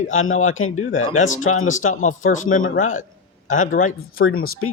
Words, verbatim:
I know I can't do that. I'm That's trying to stop my First I'm Amendment right. I have the right to freedom of speech.